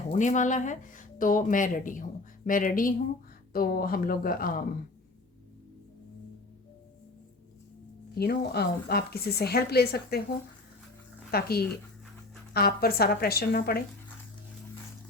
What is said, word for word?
होने वाला है, तो मैं रेडी हूँ मैं रेडी हूँ तो हम लोग यू नो आप किसी से हेल्प ले सकते हो ताकि आप पर सारा प्रेशर ना पड़े।